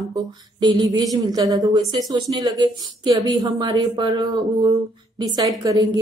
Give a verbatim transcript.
उनको daily veg मिलता था, तो वैसे सोचने लगे कि अभी हमारे पर वो डिसाइड करेंगे